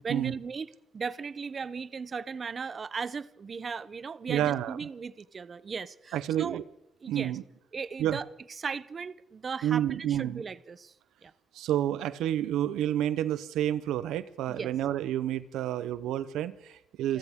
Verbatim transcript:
When we'll Hmm. meet, definitely we are meet in certain manner, uh, as if we have, you know, we are just Yeah. living with each other. Yes. Actually, So it- yes, mm, i i- the yeah. excitement, the Mm, happiness should be mm. like this. Yeah. So actually, you you'll maintain the same flow, right? For Yes. whenever you meet uh, your old friend, you'll Yes.